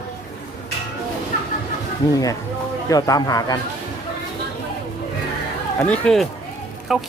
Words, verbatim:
นี่ไงที่เราตามหากันอันนี้คือข้าว